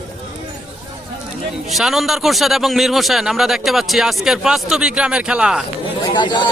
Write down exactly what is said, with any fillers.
শানন্দার খোরশেদ এবং মীর হোসেন আমরা দেখতে পাচ্ছি আজকের পাঁচতবি গ্রামের খেলা।